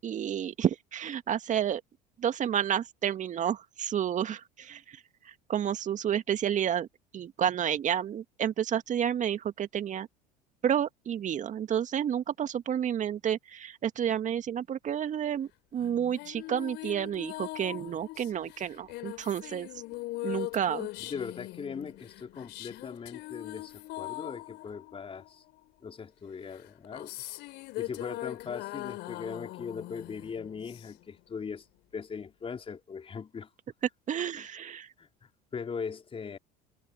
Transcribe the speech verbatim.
y hace dos semanas terminó su, como su, su especialidad y cuando ella empezó a estudiar me dijo que tenía prohibido. Entonces nunca pasó por mi mente estudiar medicina porque desde muy chica mi tía me dijo que no, que no y que no. Entonces nunca. De verdad, créeme que estoy completamente en desacuerdo de que pues vas, o sea, a estudiar algo. Y si fuera tan fácil, este, créeme que yo le pediría a mi hija que estudie de ser influencer, por ejemplo. Pero este,